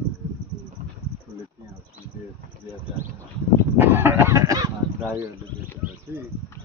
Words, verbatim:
दाईहरूले देखेपछि